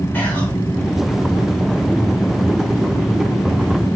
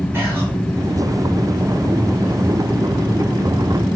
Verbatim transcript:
Hello.